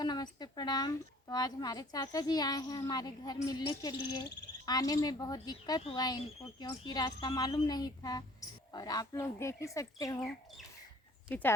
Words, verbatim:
नमस्ते, प्रणाम। तो आज हमारे चाचा जी आए हैं हमारे घर मिलने के लिए। आने में बहुत दिक्कत हुआ इनको क्योंकि रास्ता मालूम नहीं था। और आप लोग देख ही सकते हो कि